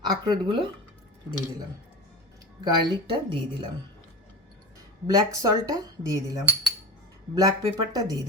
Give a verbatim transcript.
আখরোটগুলো দিয়ে দিলাম, গার্লিকটা দিয়ে দিলাম, ব্ল্যাক সল্টটা দিয়ে দিলাম, ব্ল্যাক পেপারটা দিয়ে